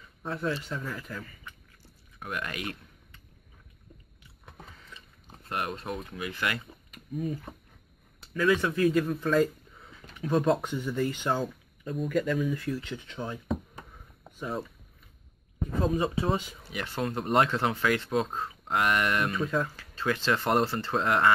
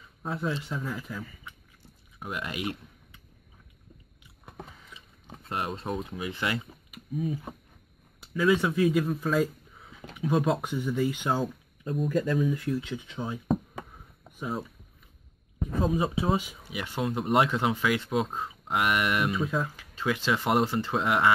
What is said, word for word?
I say seven out of ten. I bet eight. So that's all we can really say. Mm. There is a few different flavour boxes of these, so we'll get them in the future to try. So, thumbs up to us. Yeah, thumbs up. Like us on Facebook. Um, Twitter. Twitter. Follow us on Twitter.